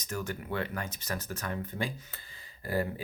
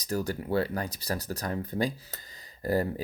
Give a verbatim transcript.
still didn't work ninety percent of the time for me. Um,